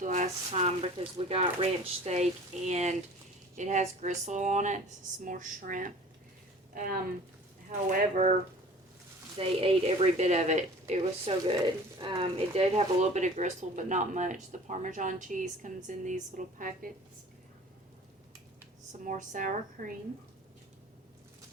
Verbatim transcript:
last time because we got ranch steak and it has gristle on it. Some more shrimp. Um, however, they ate every bit of it. It was so good. Um, it did have a little bit of gristle, but not much. The Parmesan cheese comes in these little packets. Some more sour cream.